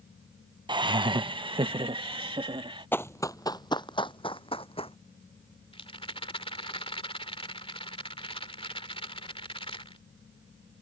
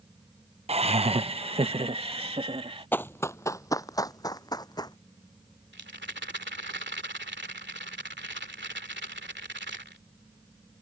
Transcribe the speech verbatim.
(no speech)